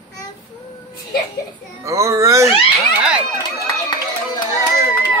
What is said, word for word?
All right. All right.